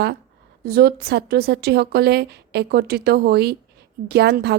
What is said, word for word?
য'ত ছাত্ৰ ছাত্ৰীসকলে একত্ৰিত হৈ জ্ঞান ভাগ